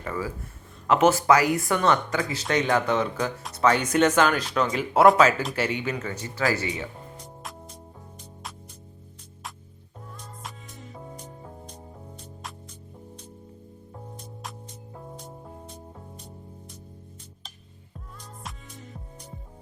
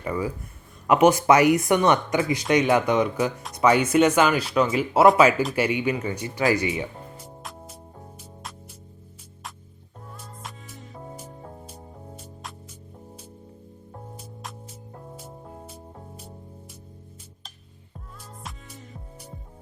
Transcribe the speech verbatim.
ഇട്ടത്. അപ്പോൾ സ്പൈസൊന്നും അത്രയ്ക്ക് ഇഷ്ടമില്ലാത്തവർക്ക്, സ്പൈസിലെസ് ആണ് ഇഷ്ടമെങ്കിൽ ഉറപ്പായിട്ടും കരീബിയൻ ക്രഞ്ചി ട്രൈ ചെയ്യുക.